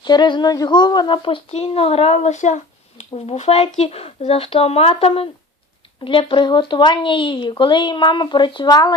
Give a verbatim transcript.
Через нудьгу вона постійно гралася в буфеті з автоматами для приготування їжі. Коли її мама працювала,